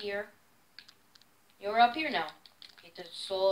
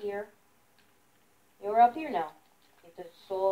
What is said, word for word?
here. You're up here now. Hit the soul.